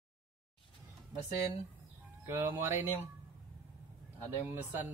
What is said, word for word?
mesin ke Muara Enim. Ada yang memesan